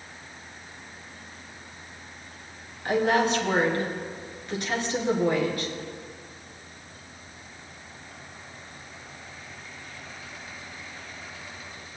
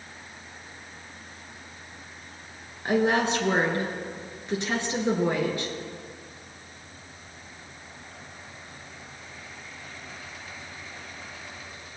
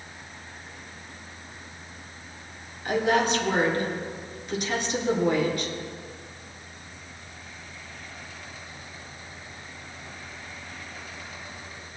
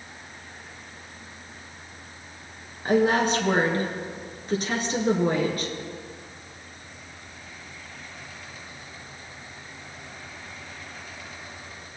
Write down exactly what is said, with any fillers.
A last word, the test of the voyage.